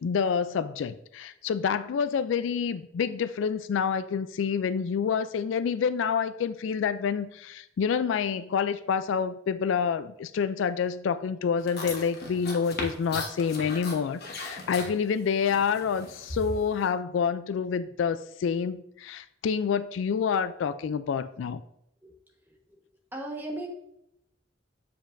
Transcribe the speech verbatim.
the subject. So that was a very big difference. Now I can see when you are saying, and even now I can feel that when, you know, my college pass out, people are students are just talking to us and they're like, we know it is not same anymore. I feel even they are also have gone through with the same thing what you are talking about now. Uh, I mean,